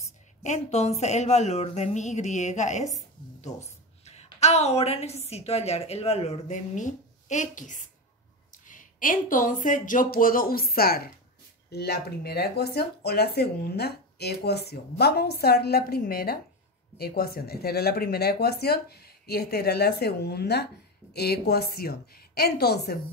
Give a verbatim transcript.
Entonces el valor de mi Y es dos. Ahora necesito hallar el valor de mi X. Entonces yo puedo usar la primera ecuación o la segunda ecuación. Vamos a usar la primera ecuación. Esta era la primera ecuación y esta era la segunda ecuación. Entonces